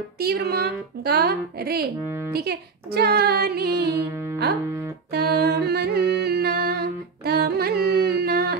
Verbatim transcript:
तीव्रमा गा रे, ठीक है। जाने अब तमन्ना तमन्ना,